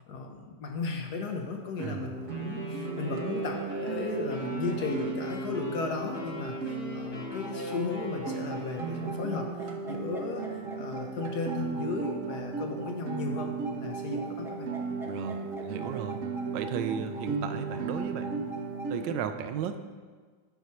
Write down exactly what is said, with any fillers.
ờ, mặn mà với nó nữa. Có nghĩa là mình mình vẫn muốn tập để là mình duy trì cái khối lượng cơ đó, nhưng mà uh, cái xu hướng của mình sẽ là về cái phối hợp giữa uh, thân trên, thân dưới và cơ bụng với nhau nhiều hơn là xây dựng cơ bắp các bạn. Rồi, hiểu rồi. Vậy thì hiện tại bạn, đối với bạn thì cái rào cản lớn